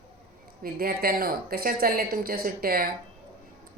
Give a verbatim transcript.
विद्यार्थ्यांनो, कशा चालल्या तुमच्या सुट्ट्या?